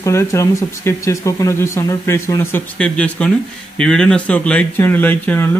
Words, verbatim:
చాలా సబ్స్క్రైబ్ చేసుకోకుండా చూస్తున్నారు, ప్లీజ్ కూడా సబ్స్క్రైబ్ చేసుకొని ఈ వీడియో నచ్చితే ఒక లైక్ చేయండి. Like channel